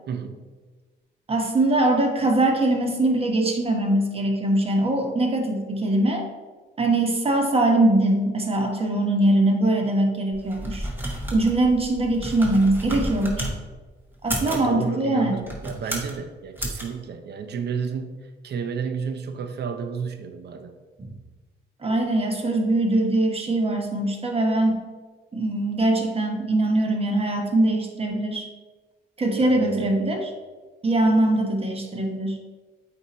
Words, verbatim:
Hı hı. Aslında orada kaza kelimesini bile geçirmememiz gerekiyormuş. Yani o negatif bir kelime. Hani sağ salimdin mesela atıyorum onun yerine böyle demek gerekiyormuş. Bu cümlenin içinde geçirmememiz gerekiyormuş. Aslında Doğru mantıklı değil mi? yani. Ya bence de. Ya kesinlikle. Yani cümlelerin, kelimelerin gücünü çok hafife aldığımızı düşünüyorum bazen. Aynen ya söz büyüdür diye bir şey var sonuçta ve ben mm, gerçekten inanıyorum yani hayatını değiştirebilir. Kötüye de Aynen öyle. götürebilir. İyi anlamda da değiştirebilir.